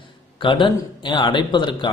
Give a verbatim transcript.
கடன் அடைப்பதற்காக